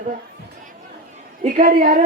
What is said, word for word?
ಈ ಕಡೆ ಯಾರು